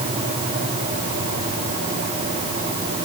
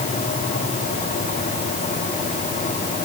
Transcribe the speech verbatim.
(no speech)